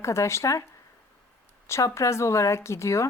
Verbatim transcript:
Arkadaşlar çapraz olarak gidiyor.